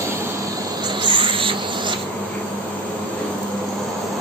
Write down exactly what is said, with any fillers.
(no speech)